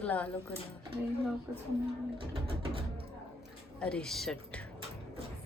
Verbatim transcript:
लालो कलर अरे शट